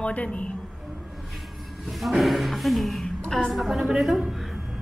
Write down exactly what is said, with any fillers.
Mau ada nih. Apa nih? Um, apa namanya tuh?